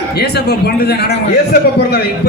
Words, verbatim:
ஏசப்பா பிறந்தது ஏசப்பா பிறந்தாரு.